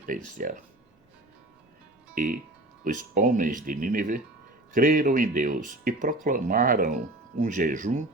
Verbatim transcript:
desprezar. E os homens de Nínive creram em Deus e proclamaram um jejum